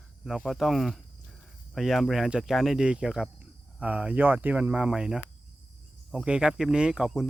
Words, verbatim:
เราก็ต้องพยายามบริหารจัดการให้ดีเกี่ยวกับยอดที่มันมาใหม่เนาะโอเคครับคลิปนี้ขอบคุณ